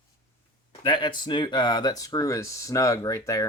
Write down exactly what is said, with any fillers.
that that, snoo- uh, that screw is snug right there.